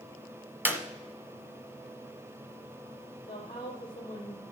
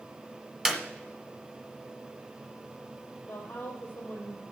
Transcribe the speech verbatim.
So how does someone